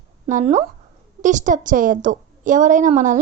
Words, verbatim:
నన్ను డిస్టర్బ్ చేయొద్దు, ఎవరైనా మనల్ని